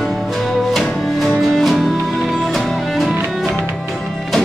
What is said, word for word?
(no speech)